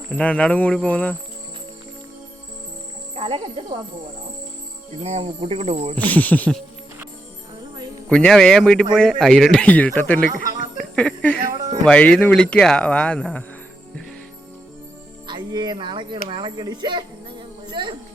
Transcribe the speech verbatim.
എന്നാ രണ്ടാളും കൂടി പോകുന്ന കുഞ്ഞാ വേഗം വീട്ടിൽ പോയ ഇരുട്ട ഇരുട്ടത്തുണ്ട് വഴിന്ന് വിളിക്കുക വാന്നാ. അയ്യേ നാണക്കേട് നാണക്കേട്.